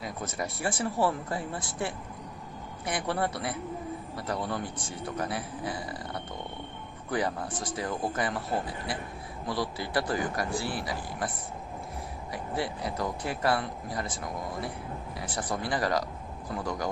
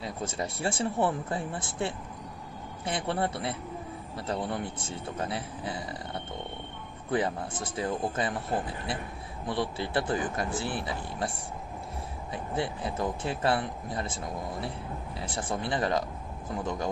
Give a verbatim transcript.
えー、こちら東の方を向かいまして、えー、この後ねまた尾道とかね、えー、あと福山そして岡山方面にね戻っていったという感じになります。はい、で、えーと、景観見晴らしの、ね、車窓を見ながらこの動画を